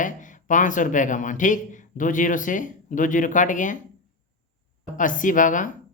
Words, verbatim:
है पाँच सौ रुपये का मान। ठीक, दो जीरो से दो जीरो काट गए, अस्सी भागा